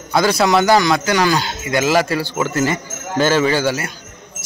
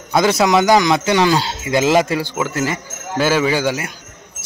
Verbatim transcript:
ಅದ್ರ ಸಂಬಂಧ ಮತ್ತೆ ನಾನು ಇದೆಲ್ಲ ತಿಳಿಸ್ಕೊಡ್ತೀನಿ ಬೇರೆ ವಿಡಿಯೋದಲ್ಲಿ.